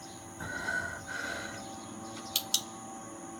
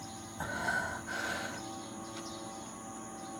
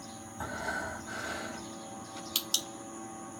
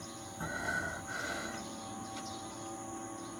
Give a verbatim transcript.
(no speech)